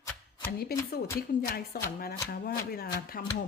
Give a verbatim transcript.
อันนี้เป็นสูตรที่คุณยายสอนมานะคะว่าเวลาทำห่อ